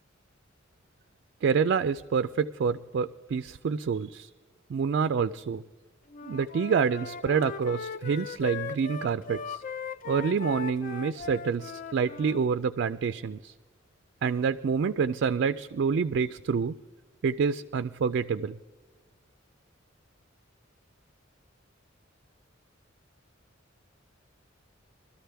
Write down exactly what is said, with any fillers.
Kerala is perfect for per- peaceful souls. Munnar also. The tea gardens spread across hills like green carpets. Early morning mist settles slightly over the plantations. And that moment when sunlight slowly breaks through, it is unforgettable.